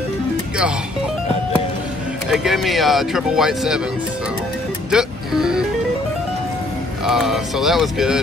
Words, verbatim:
Oh. It gave me uh, triple white sevens, so uh, so that was good.